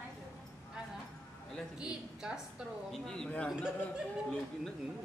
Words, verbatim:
Ala. Ki Castro. Ini belum